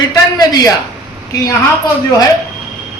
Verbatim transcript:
return में दिया कि यहाँ पर जो है